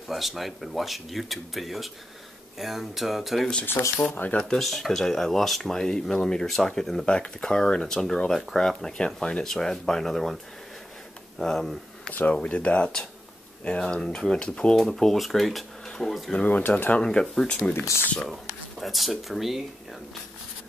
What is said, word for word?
last night, been watching YouTube videos, and uh, today was successful. I got this because I, I lost my eight millimeter socket in the back of the car, and it's under all that crap, and I can't find it, so I had to buy another one. Um, so we did that, and we went to the pool. The pool was great. Pool was good. Then we went downtown and got fruit smoothies. So that's it for me, and